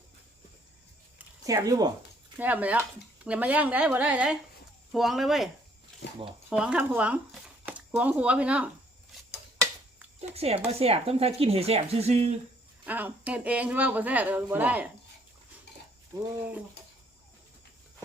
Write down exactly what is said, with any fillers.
แซ่บอยู่บ่แซ่บไปแล้วอย่ามาย่างได้บ่ได้ได้หวงเลยเว้ยหวงทำหวงหวงหัวพี่น้องจักแซ่บบ่แซ่บต้องทากินให้แซ่บซื่อๆอ้าวเฮ็ดเองใช่ป่ะบ่แซ่บบ่ได้โอ้